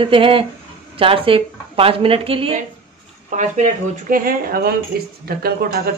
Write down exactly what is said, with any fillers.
देते हैं चार से पाँच मिनट के लिए। पाँच मिनट हो चुके हैं, अब हम इस ढक्कन को उठाकर